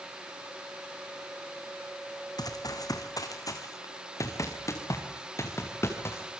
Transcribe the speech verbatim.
(no speech)